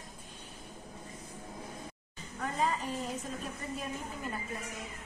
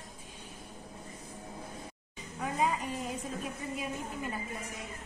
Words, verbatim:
Hola, eh, eso es lo que aprendí en mi primera clase